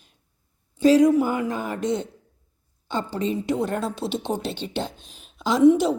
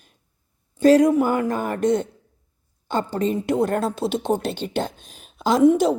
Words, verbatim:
பெருமாநாடு அப்படின்ட்டு ஒரு இடம் புதுக்கோட்டைக்கிட்ட. அந்த